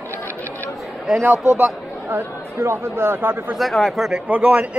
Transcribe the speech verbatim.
And now full back, uh, scoot off of the carpet for a second. All right, perfect. We're going